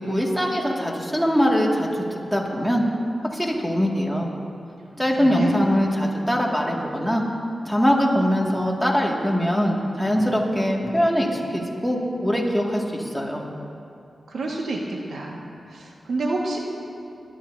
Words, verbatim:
그리고 일상에서 자주 쓰는 말을 자주 듣다 보면 확실히 도움이 돼요. 짧은 영상을 자주 따라 말해보거나 자막을 보면서 따라 읽으면 자연스럽게 표현에 익숙해지고 오래 기억할 수 있어요. 그럴 수도 있겠다. 근데 혹시